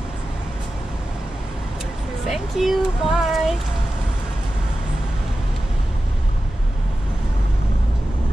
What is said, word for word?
Thank you. Bye.